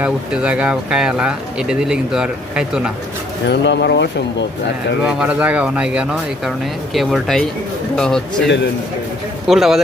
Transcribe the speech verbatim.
উঠতে জায়গা খায়ালা এটা দিলে কিন্তু আর খাইতো না, আমার অসম্ভব আমার জায়গাও নাই কেন, এই কারণে কেবলটাই হচ্ছে উল্টা